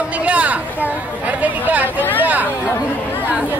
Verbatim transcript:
Tiga, R T tiga, R T tiga.